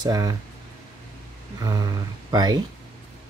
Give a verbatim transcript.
uh, uh, pi